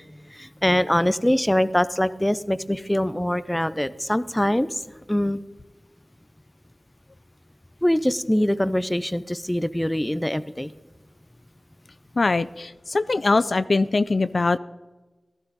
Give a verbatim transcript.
And honestly, sharing thoughts like this makes me feel more grounded. Sometimes mm, we just need a conversation to see the beauty in the everyday. Right. Something else I've been thinking about